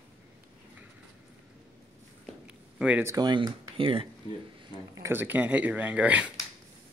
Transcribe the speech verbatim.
Wait, it's going here. Yeah. Because it can't hit your Vanguard.